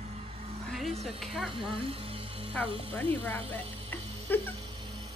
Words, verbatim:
Why does a cat mom have a bunny rabbit?